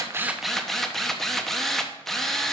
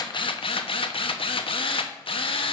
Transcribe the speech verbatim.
(no speech)